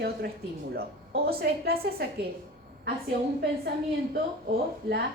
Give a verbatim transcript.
otro estímulo. O se desplaza hacia qué? Hacia un pensamiento o la